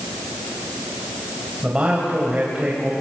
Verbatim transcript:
The miles go ahead, take over.